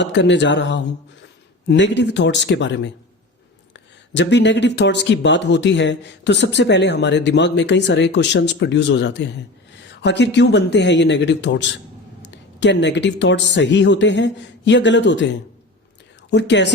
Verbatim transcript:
बात करने जा रहा हूं नेगेटिव थॉट्स के बारे में। जब भी नेगेटिव थॉट्स की बात होती है तो सबसे पहले हमारे दिमाग में कई सारे क्वेश्चंस प्रोड्यूस हो जाते हैं। आखिर क्यों बनते हैं ये नेगेटिव थॉट्स? क्या नेगेटिव थॉट्स सही होते हैं या गलत होते हैं? और कैसे